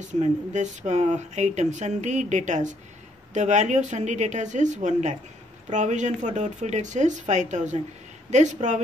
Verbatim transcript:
this uh, item, sundry debtors. The value of sundry debtors is one lakh. Provision for doubtful debts is five thousand. This provision